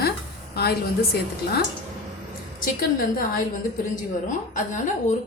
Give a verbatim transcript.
Oil வந்து சேர்த்துக்கலாம். சிக்கன்லேருந்து oil வந்து பிரிஞ்சு வரும், அதனால் ஒரு